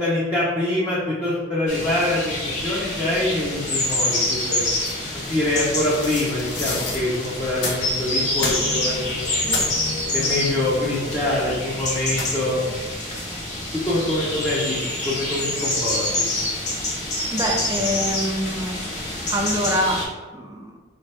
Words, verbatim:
qualità prima piuttosto per arrivare alla definizione già è il primo dire ancora prima, diciamo che con quell'elemento di poi è meglio iniziare in un momento tu come come come come come ti comporti? Beh, ehm, allora